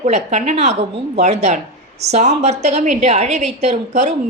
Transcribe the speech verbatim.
குல கண்ணனாகவும் வாழ்ந்தான். சாம் வர்த்தகம் என்று அழிவை தரும் கரும்